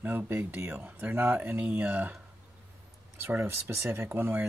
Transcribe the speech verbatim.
no big deal. They're not any uh, sort of specific one way or